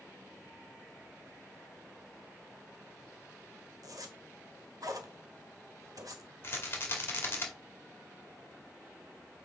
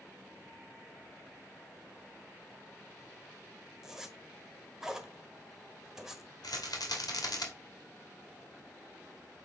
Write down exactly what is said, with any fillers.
(no speech)